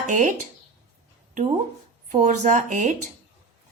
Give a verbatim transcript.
eight, two fours are eight,